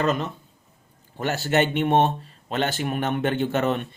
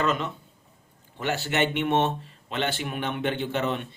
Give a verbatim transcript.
karon no. Wala sa guide nimo, wala sing mong number gyud karon.